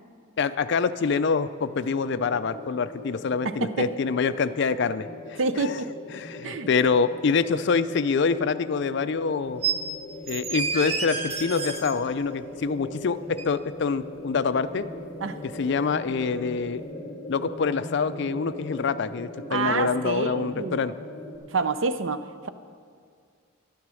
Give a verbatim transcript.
A- Acá los chilenos competimos de par a par con los argentinos, solamente que ustedes tienen mayor cantidad de carne. Sí. Pero, y de hecho soy seguidor y fanático de varios eh, influencers argentinos de asado. Hay uno que sigo muchísimo, esto, esto es un, un dato aparte, que se llama eh, de Locos por el Asado, que uno que es el Rata, que de hecho está Ah, inaugurando ahora un sí. restaurante. Famosísimo.